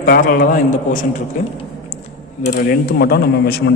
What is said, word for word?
பேரலாக தான் இந்த போர்ஷன் இருக்குது. இதோட லென்த்து மட்டும் நம்ம மெஷர்மெண்ட்